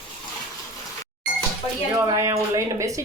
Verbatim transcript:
જો અહીંયા હું લઈને બેસી